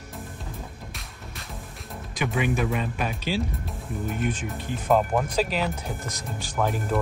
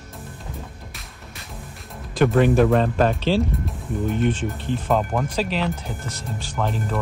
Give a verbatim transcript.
To bring the ramp back in, you will use your key fob once again to hit the same sliding door.